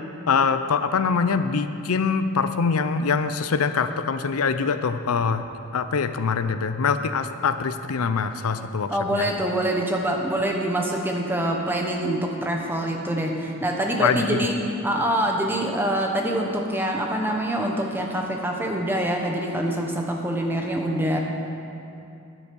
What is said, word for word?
uh, apa namanya bikin parfum yang yang sesuai dengan karakter kamu sendiri. Ada juga tuh uh, apa ya kemarin deh Melting Artistry nama salah satu workshop. Oh boleh tuh, boleh dicoba, boleh dimasukin ke planning untuk travel itu deh. Nah tadi berarti jadi uh, uh, jadi uh, tadi untuk yang apa namanya untuk yang kafe-kafe udah ya, jadi kalau misalnya wisata kulinernya udah.